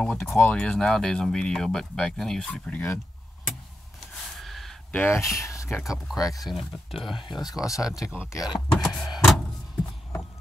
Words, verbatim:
what the quality is nowadays on video, but back then it used to be pretty good. Dash, it's got a couple cracks in it, but uh, yeah, let's go outside and take a look at it.